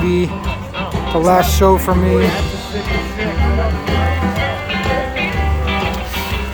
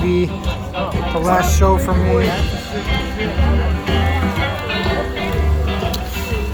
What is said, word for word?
be the last show for me.